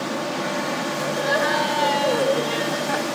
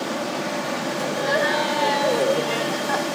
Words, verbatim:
(no speech)